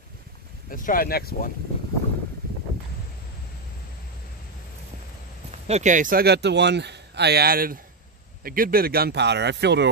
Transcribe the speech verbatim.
Let's try the next one. Okay, so I got the one I added a good bit of gunpowder. I filled it